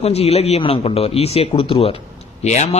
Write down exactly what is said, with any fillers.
கொஞ்சம் இலகிய மனம் கொண்டவர், ஈஸியாக கொடுத்துருவார். ஏமா